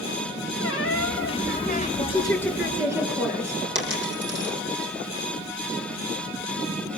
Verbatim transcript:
The teacher took her to headquarters.